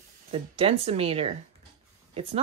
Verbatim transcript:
The densimeter. It's not